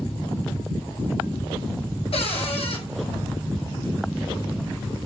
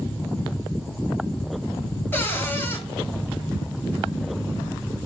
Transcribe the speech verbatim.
(no speech)